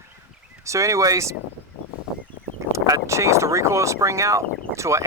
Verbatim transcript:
So anyways, I changed the recoil spring out to an